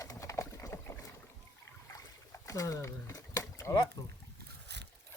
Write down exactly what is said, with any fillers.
เอาละ